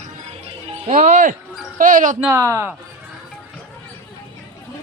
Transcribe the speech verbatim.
ওই এই রত্না